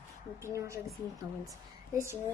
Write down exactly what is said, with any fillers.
pieniążek zniknął, więc lecimy